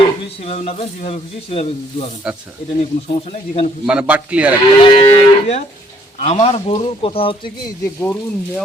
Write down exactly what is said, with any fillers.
খুশি সেভাবে নাবেন, যেভাবে খুশি সেভাবে দোয়াবেন। আচ্ছা, এটা নিয়ে কোনো সমস্যা নেই, যেখানে মানে বাট ক্লিয়ার। আমার গরুর কথা হচ্ছে কি যে গরু